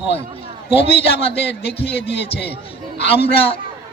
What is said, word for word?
হয়। কোভিড আমাদের দেখিয়ে দিয়েছে আমরা